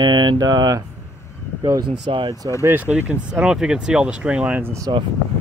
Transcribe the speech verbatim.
and uh, goes inside. So basically, you can, I don't know if you can see all the string lines and stuff.